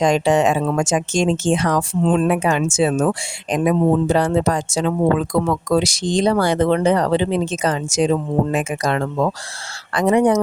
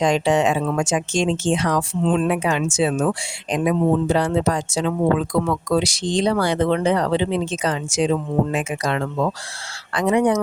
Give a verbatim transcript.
സെറ്റായിട്ട് ഇറങ്ങുമ്പോൾ ചക്കി എനിക്ക് ഹാഫ് മൂണിനെ കാണിച്ചു തന്നു. എൻ്റെ മൂൺ ഭ്രാന്ത് ഇപ്പോൾ അച്ഛനും മോൾക്കും ഒക്കെ ഒരു ശീലമായതുകൊണ്ട് അവരും എനിക്ക് കാണിച്ചു തരും മൂണിനെയൊക്കെ കാണുമ്പോൾ. അങ്ങനെ ഞങ്ങൾ